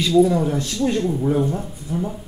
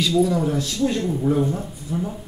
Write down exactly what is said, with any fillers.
이십오 개 나오잖아. 십오 제곱을 몰라요, 설마?